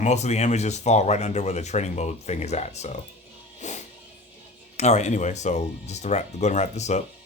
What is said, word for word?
most of the images fall right under where the training mode thing is at. So, all right. Anyway, so just to wrap, go ahead and wrap this up.